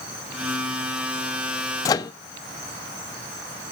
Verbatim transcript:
(no speech)